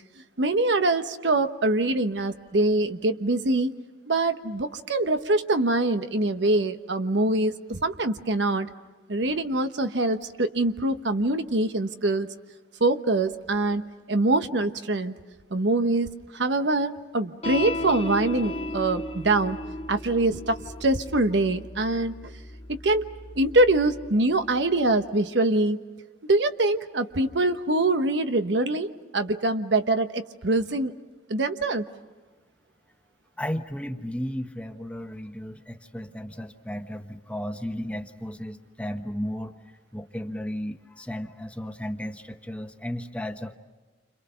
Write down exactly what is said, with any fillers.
Many adults stop reading as they get busy, but books can refresh the mind in a way uh, movies sometimes cannot. Reading also helps to improve communication skills, focus, and emotional strength. Uh, movies, however, are great for winding uh, down after a st- stressful day, and it can introduce new ideas visually. Do you think uh, people who read regularly uh, become better at expressing themselves? I truly believe regular readers express themselves better because reading exposes them to more vocabulary, sen- uh, so sentence structures, and styles of